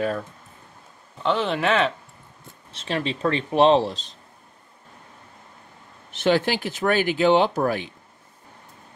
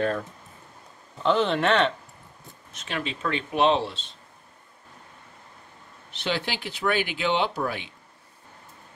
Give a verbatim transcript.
there. Other than that, it's going to be pretty flawless. So I think it's ready to go upright.